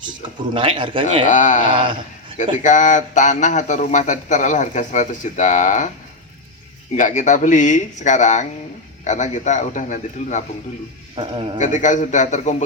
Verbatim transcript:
keburu naik harganya ya. Nah, nah. Ketika tanah atau rumah tadi taruhlah harga seratus juta, nggak kita beli sekarang karena kita udah nanti dulu nabung dulu. Uh, uh, uh. Ketika sudah terkumpul